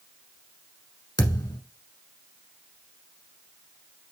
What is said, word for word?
(no speech)